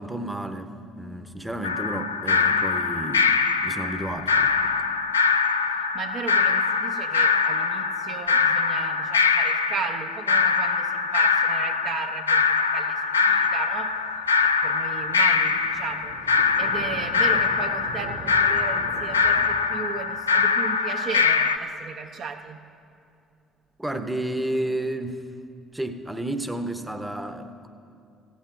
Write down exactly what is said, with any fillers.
Un po' male, mm, sinceramente, però eh, poi mi sono abituato. Ma è vero quello che si dice che all'inizio bisogna, diciamo, fare il callo, un po' come quando si impara a suonare la chitarra e vengono calli sulle dita, no? Per noi umani, diciamo. Ed è vero che poi col tempo si avverte più ed è più un piacere essere calciati. Guardi, sì, all'inizio comunque è stata